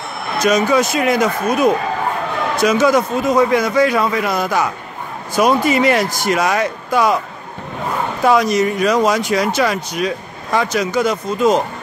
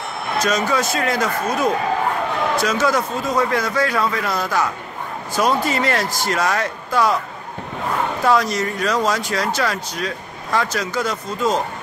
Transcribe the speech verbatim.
整个训练的幅度，整个的幅度会变得非常非常的大，从地面起来到到你人完全站直，它整个的幅度。